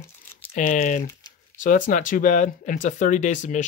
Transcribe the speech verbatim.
And so that's not too bad. And it's a thirty day submission.